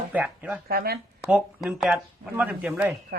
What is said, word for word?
แปดเห็นป่ะค่ะแม่นหกหนึ่งแปดมันมาเต็มๆเลย